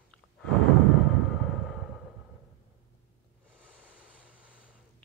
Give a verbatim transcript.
(no speech)